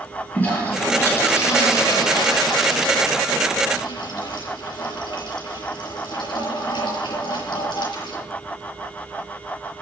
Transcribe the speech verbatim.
(no speech)